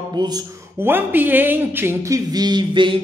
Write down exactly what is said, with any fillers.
o ambiente em que vivem,